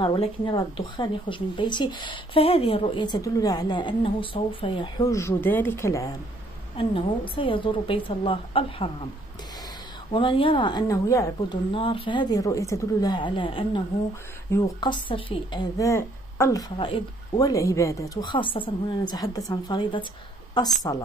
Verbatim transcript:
ولكن يرى الدخان يخرج من بيته، فهذه الرؤية تدل على أنه سوف يحج ذلك العام، أنه سيزور بيت الله الحرام. ومن يرى أنه يعبد النار فهذه الرؤية تدل له على أنه يقصر في أداء الفرائض والعبادات، وخاصة هنا نتحدث عن فريضة الصلاة.